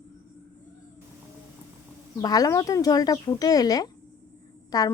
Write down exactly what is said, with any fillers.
ভালো মতন ঝোলটা ফুটে এলে তার